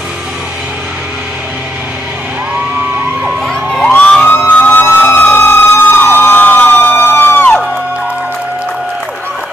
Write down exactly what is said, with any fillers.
(no speech)